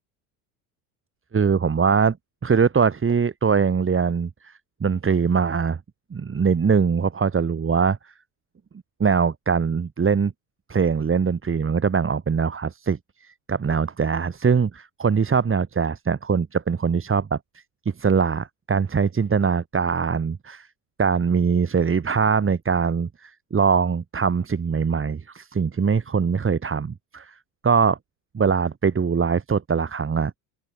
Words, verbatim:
คือผมว่าคือด้วยตัวที่ตัวเองเรียนดนตรีมานิดหนึ่งก็พอจะรู้ว่าแนวการเล่นเพลงเล่นดนตรีมันก็จะแบ่งออกเป็นแนวคลาสสิกกับแนวแจ๊สซึ่งคนที่ชอบแนวแจ๊สเนี่ยคนจะเป็นคนที่ชอบแบบอิสระการใช้จินตนาการการมีเสรีภาพในการลองทำสิ่งใหม่ๆสิ่งที่ไม่คนไม่เคยทำก็เวลาไปดูไลฟ์สดแต่ละครั้งอ่ะ